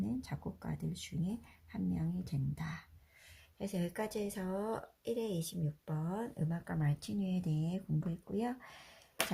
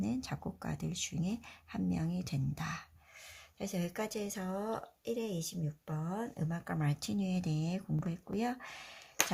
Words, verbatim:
작곡가들 중에 한 명이 된다. 그래서 여기까지 해서 일 회 이십육 번 음악가 마르티뉴에 대해 공부했고요.